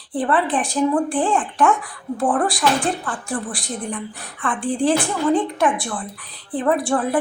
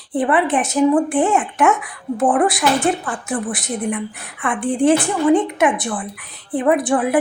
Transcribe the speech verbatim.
এবার গ্যাসের মধ্যে একটা বড় সাইজের পাত্র বসিয়ে দিলাম আর দিয়ে দিয়েছি অনেকটা জল। এবার জলটা